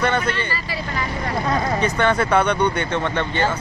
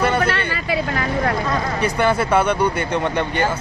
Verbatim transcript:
किस तरह से किस तरह से ताज़ा दूध देते हो, मतलब ये